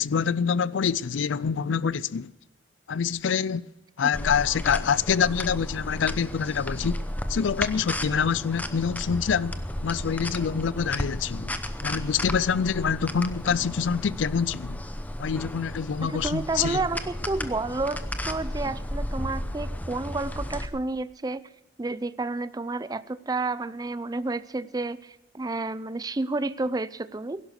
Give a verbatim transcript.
গুলোতে কিন্তু আমরা পড়েছি যে এরকম ঘটনা ঘটেছে। আর বিশেষ করে আর কা- সে কা- আজকে দাদু যেটা বলছিলাম, মানে কালকে কথা যেটা বলছি, সে গল্পটা কিন্তু সত্যি। মানে আমার শুনে আমি যখন শুনছিলাম, আমার শরীরে যে লোমগুলো পুরো দাঁড়িয়ে যাচ্ছিল। আমি বুঝতেই পারছিলাম যে মানে তখনকার সিচুয়েশন ঠিক কেমন ছিল। ওই যখন একটা বোমা আচ্ছা, বর্ষণ তুমি হচ্ছে। তাহলে আমাকে একটু বলো তো, যে আসলে তোমাকে কোন গল্পটা শুনিয়েছে, যে যে কারণে তোমার এতটা মানে মনে হয়েছে যে আহ, মানে শিহরিত হয়েছে তুমি।